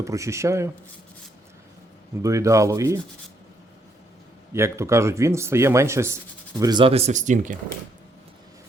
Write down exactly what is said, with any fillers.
Прочищаю до ідеалу і, як то кажуть, він стає менше врізатися в стінки.